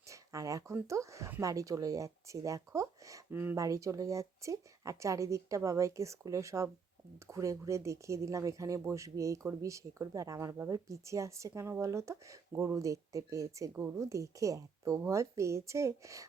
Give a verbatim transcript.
আর এখন তো বাড়ি চলে যাচ্ছি, দেখো বাড়ি চলে যাচ্ছি। আর চারিদিকটা বাবাইকে স্কুলে সব ঘুরে ঘুরে দেখিয়ে দিলাম, এখানে বসবি, এই করবি, সেই করবি। আর আমার বাবাই পিছিয়ে আসছে কেন বলো তো? গরু দেখতে পেয়েছে। গরু দেখে এত ভয় পেয়েছে,